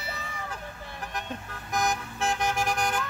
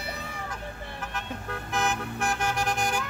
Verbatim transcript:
(no speech)